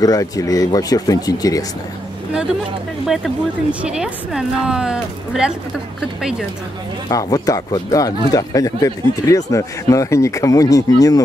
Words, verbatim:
играть или вообще что-нибудь интересное? Ну, я думаю, что как бы это будет интересно, но вряд ли кто-то кто-то пойдет. А, вот так вот, да, ну да, понятно, это интересно, но никому не, не нужно.